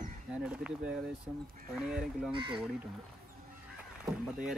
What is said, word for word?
ഞാൻ എടുത്തിട്ട് ഇപ്പോൾ ഏകദേശം പതിനയ്യായിരം കിലോമീറ്റർ ഓടിയിട്ടുണ്ട്. അമ്പത്തയ്യായിരം